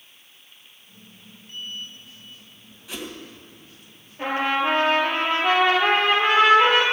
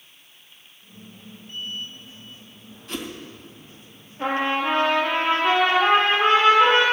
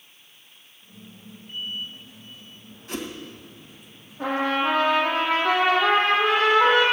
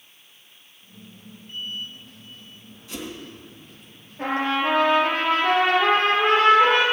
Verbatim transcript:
(no speech)